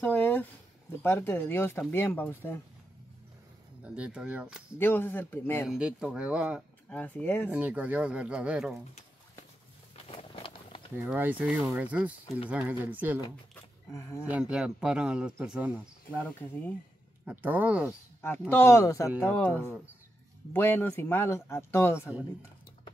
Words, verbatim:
Eso es de parte de Dios también, va usted. Bendito Dios. Dios es el primero. Bendito Jehová. Así es. El único Dios verdadero. Jehová y su Hijo Jesús y los ángeles del cielo. Ajá. Siempre amparan a las personas. Claro que sí. A todos. A no todos, a, sí, todos. a todos. Buenos y malos, a todos, sí. Abuelito.